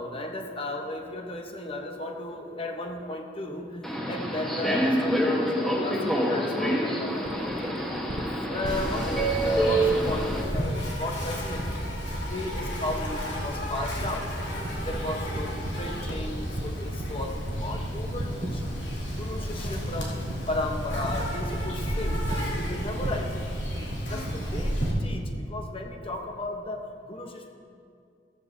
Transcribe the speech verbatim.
And this, uh, if you're doing swing, I just want to add one point two, and that uh, And clear smoke uh, so signal, there's one please. uh, it's uh, one thing I also want to discuss is what fascinates me is how music was passed down. That was so printing, so this was all over tradition. Guru Shishya Parampara is a good thing to memorize. That's the way to teach, because when we talk about the Guru Shishya